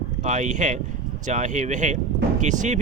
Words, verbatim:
आई है, चाहे वह किसी भी